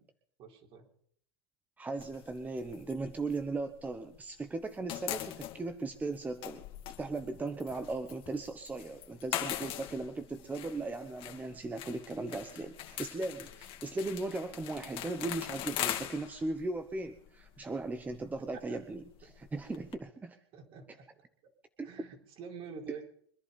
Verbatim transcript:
خش طيب. حازم يا فنان، دايما تقول لي انا لا اضطر، بس فكرتك عن الثبات وتفكيرك في سبنسر. بتحلم بالدنك من على الارض وانت لسه قصير، وانت لسه بتقول فاكر لما جبت الترابل. لا يا عم انا نسينا كل الكلام ده. اسلام اسلام اسلام المواجع رقم واحد. ده بيقول مش عاجبني، فاكر نفسه ريفيور فين؟ مش هقول عليك انت الضغط ضعيف يا ابني. اسلام ماله ده؟